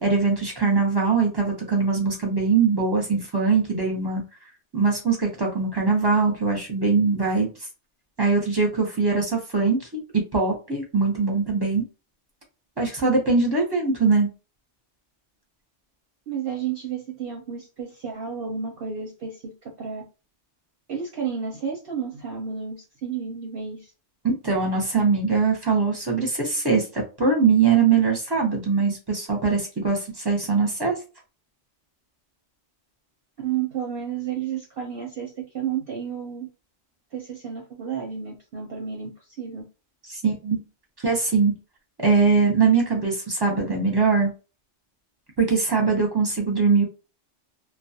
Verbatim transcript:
era evento de carnaval, aí tava tocando umas músicas bem boas, assim, funk, daí uma, umas músicas que tocam no carnaval, que eu acho bem vibes. Aí outro dia que eu fui era só funk e pop, muito bom também. Acho que só depende do evento, né? Mas a gente vê se tem algum especial, alguma coisa específica pra. Eles querem ir na sexta ou no sábado? Eu esqueci de, de vez. Então, a nossa amiga falou sobre ser sexta. Por mim era melhor sábado, mas o pessoal parece que gosta de sair só na sexta. Hum, pelo menos eles escolhem a sexta que eu não tenho T C C na faculdade, né? Porque senão pra mim era impossível. Sim, que assim, é, na minha cabeça o sábado é melhor, porque sábado eu consigo dormir